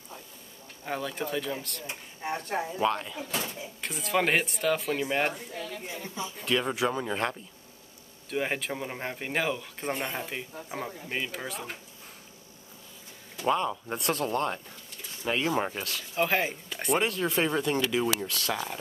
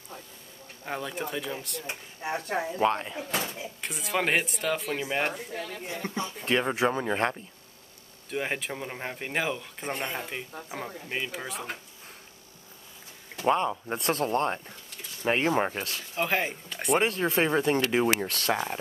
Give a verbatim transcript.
I like to play drums. Why? Because it's fun to hit stuff when you're mad. Do you ever drum when you're happy? Do I hit drum when I'm happy? No, because I'm not happy. I'm a mean person. Wow, that says a lot. Now you, Marcus. Oh, hey. What is your favorite thing to do when you're sad?